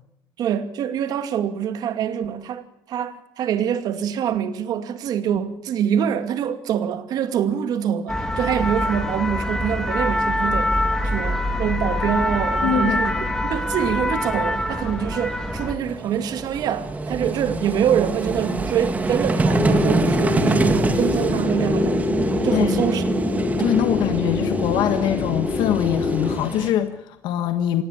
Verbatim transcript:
对，就因为当时我不是看 Andrew 嘛，他他他给这些粉丝签完名之后，他自己就自己一个人他就走了，他就走路就走了，就他也没有什么保姆车，不像国内明星不得什么那种保镖啊，或者是就自己一个人就走了，他可能就是说不定就是旁边吃宵夜了，他就就也没有人会真的追跟着他，就正常的那样就很松弛。对，那我感觉就是国外的那种氛围也很好，就是嗯、呃你